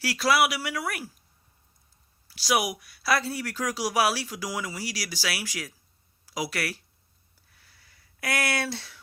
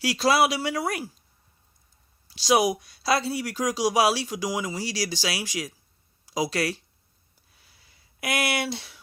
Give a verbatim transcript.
He clowned him in the ring. So how can he be critical of Ali for doing it when he did the same shit? Okay. And